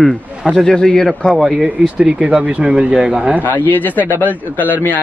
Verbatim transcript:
अच्छा, जैसे ये रखा हुआ ये इस तरीके का भी इसमें मिल जाएगा है? हाँ, ये जैसे डबल कलर में